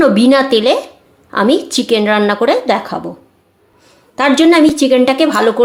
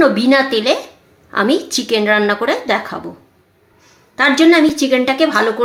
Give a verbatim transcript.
বিনা তেলে আমি চিকেন রান্না করে দেখাবো। তার জন্য আমি চিকেনটাকে ভালো করে